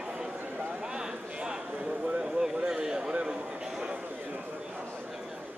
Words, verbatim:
Whatever, whatever, yeah, whatever.